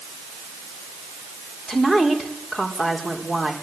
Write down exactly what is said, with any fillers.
Tonight, Kath's eyes went wide.